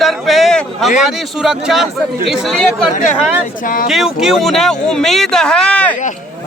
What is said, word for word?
पे हमारी सुरक्षा इसलिए करते हैं क्योंकि उन्हें उम्मीद है